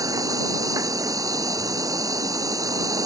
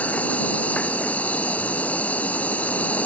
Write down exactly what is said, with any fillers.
(no speech)